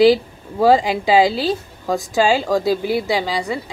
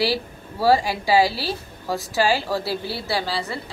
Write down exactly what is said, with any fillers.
They were entirely hostile, or they believed them as an